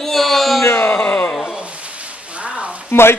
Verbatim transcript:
Whoa! No! Wow. Mike.